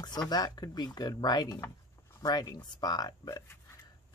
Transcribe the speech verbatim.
So that could be good writing, writing spot, but